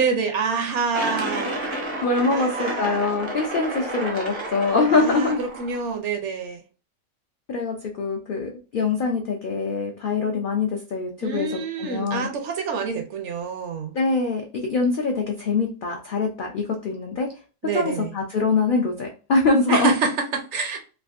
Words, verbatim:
네네. 아하. 뭘 먹었을까요? 피쉬앤칩스를 먹었죠. 아 그렇군요. 네네. 그래 가지고 그 영상이 되게 바이럴이 많이 됐어요, 유튜브에서도 음. 아 보면. 또 화제가 많이 됐군요. 네. 이게 "연출이 되게 재밌다. 잘했다." 이것도 있는데 "표정에서 네네. 다 드러나는 로제." 하면서